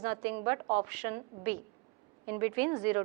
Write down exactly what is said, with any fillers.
nothing but option B, in between zero